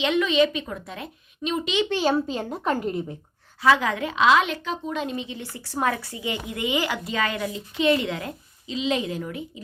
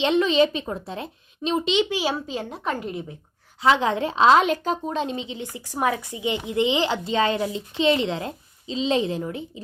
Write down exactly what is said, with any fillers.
ಎಲ್ಲೂ A P ಕೊಡ್ತಾರೆ, ನೀವು ಟಿ ಪಿ ಎಂ ಪಿಯನ್ನು ಕಂಡುಹಿಡಿಬೇಕು. ಹಾಗಾದರೆ ಆ ಲೆಕ್ಕ ಕೂಡ ನಿಮಗಿಲ್ಲಿ ಸಿಕ್ಸ್ ಮಾರ್ಕ್ಸಿಗೆ ಇದೇ ಅಧ್ಯಾಯದಲ್ಲಿ ಕೇಳಿದರೆ ಇಲ್ಲೇ ಇದೆ ನೋಡಿ.